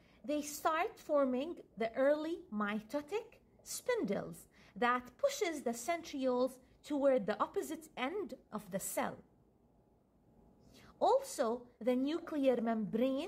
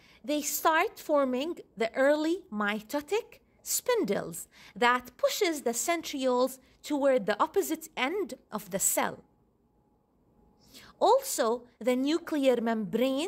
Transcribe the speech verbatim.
they start forming the early mitotic spindles that pushes the centrioles toward the opposite end of the cell. Also, the nuclear membrane